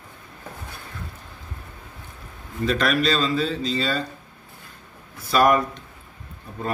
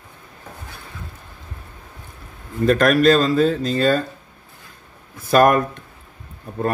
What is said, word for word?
இந்த டைம்லேயே வந்து நீங்கள் சால்ட் அப்புறம்